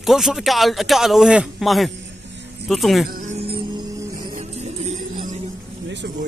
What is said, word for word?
con số cả cả đâu he mà he tôi chung he